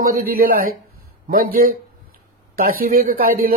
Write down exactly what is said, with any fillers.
मध्ये दिलेला आहे. म्हणजे ताशी वेग काय दिलं